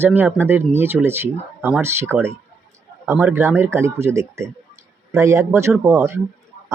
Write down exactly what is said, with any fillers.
আজ আমি আপনাদের নিয়ে চলেছি আমার শিকড়ে, আমার গ্রামের কালী পুজো দেখতে। প্রায় এক বছর পর